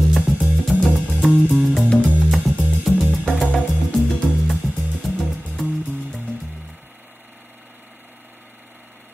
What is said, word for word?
(no speech)